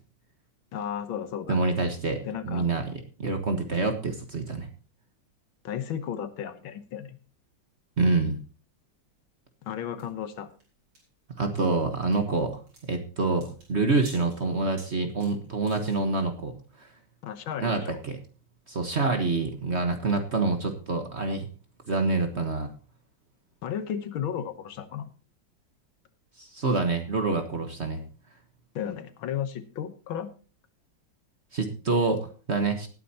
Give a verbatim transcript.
ああ、そうだそうだ。メモに対しで、てなんか、みんなに喜んでたよって嘘ついたね。大成功だったよ、みたいな言ってたよね。うん。あれは感動した。あと、あの子、えっと、ルルーシュの友達、おん友達の女の子、あ、シャーリーなかでしょ。ったっけ？そう、シャーリーが亡くなったのもちょっと、あれ、残念だったな。あれは結局ロロが殺したのかな。そうだね、ロロが殺したね。だよね。あれは嫉妬から。嫉妬だね。